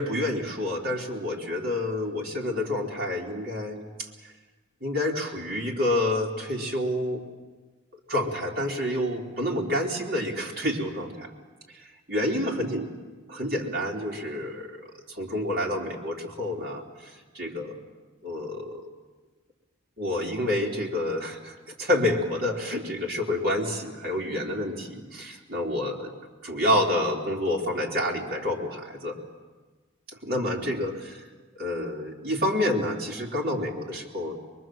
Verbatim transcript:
不愿意说，但是我觉得我现在的状态应该应该处于一个退休状态，但是又不那么甘心的一个退休状态。原因呢很简很简单，就是从中国来到美国之后呢，这个呃，我因为这个在美国的这个社会关系，还有语言的问题，那我主要的工作放在家里，在照顾孩子。那么这个，呃，一方面呢，其实刚到美国的时候，